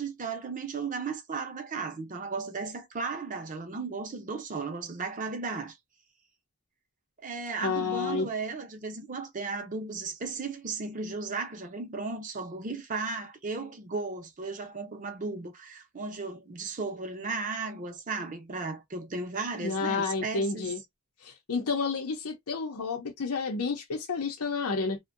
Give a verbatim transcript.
teoricamente, é o lugar mais claro da casa. Então, ela gosta dessa claridade, ela não gosta do sol, ela gosta da claridade. É, adubando Ai, ela, de vez em quando, tem adubos específicos, simples de usar, que já vem pronto, só borrifar. Eu que gosto, eu já compro um adubo onde eu dissolvo ele na água, sabe? Pra, porque eu tenho várias, né, ah, entendi. espécies. Então, além de ser teu hobby, tu já é bem especialista na área, né?